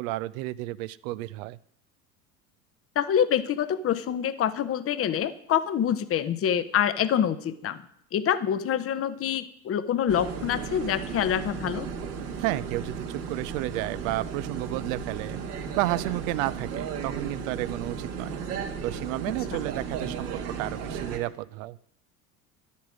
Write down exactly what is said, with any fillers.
আরো ধীরে, ধীরে বেশ গভীর হয়। তাহলে ব্যক্তিগত প্রসঙ্গে কথা বলতে গেলে কখন বুঝবেন যে আর এগোনো উচিত না? এটা বোঝার জন্য কি ল কোনো লক্ষণ আছে যা খেয়াল রাখা ভালো? হ্যাঁ, কেউ যদি চুপ করে সরে যায় বা প্রসঙ্গ বদলে ফেলে বা হাসি মুখে না থাকে, তখন কিন্তু আর এগোনো উচিত নয়। তো সীমা মেনে চলে দেখালে সম্পর্কটা আরো বেশি নিরাপদ হয়।